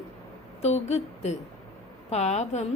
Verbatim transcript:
தொகுத்து பாவம்